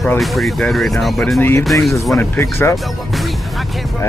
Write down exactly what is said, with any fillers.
probably pretty dead right now, but in the evenings is when it picks up.